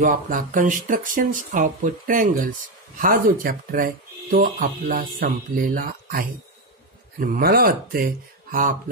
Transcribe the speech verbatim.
जो आपला constructions of triangles हा जो चॅप्टर आहे तो आपला संपलेला आहे आणि मला वाटतंय हा आपला